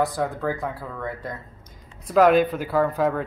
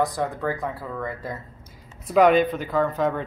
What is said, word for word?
Also have the brake line cover right there. That's about it for the carbon fiber.